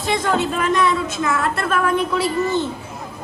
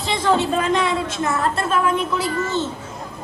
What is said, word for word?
Sezóny byla náročná a trvala několik dní.